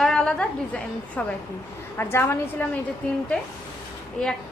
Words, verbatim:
আলাদা ডিজাইন সব একই। আর জামা নিয়েছিলাম এই যে তিনটে, এই এক